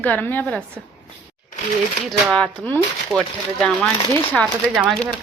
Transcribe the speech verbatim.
ਗਰਮ ਆ ਪ੍ਰੈਸ। ਇਹ ਜੀ ਰਾਤ ਨੂੰ ਕੋਠੇ ਤੇ ਜਾਵਾਂਗੇ, ਛੱਤ ਤੇ ਜਾਵਾਂਗੇ ਫਿਰ